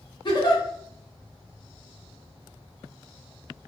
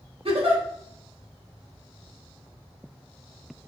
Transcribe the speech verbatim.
(no speech)